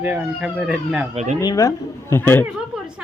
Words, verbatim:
રહેવાની ખબર જ ના પડે નહીં બા.